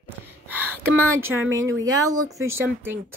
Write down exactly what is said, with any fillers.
Come on, Charmander, we gotta look for something